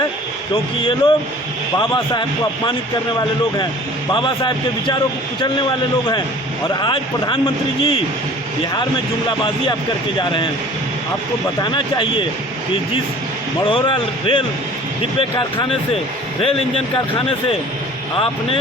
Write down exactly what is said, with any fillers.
क्योंकि ये लोग बाबा साहब को अपमानित करने वाले लोग हैं, बाबा साहब के विचारों को कुचलने वाले लोग हैं। और आज प्रधानमंत्री जी बिहार में जुमलाबाजी आप करके जा रहे हैं। आपको बताना चाहिए कि जिस मढ़ौरा रेल डिब्बे कारखाने से, रेल इंजन कारखाने से आपने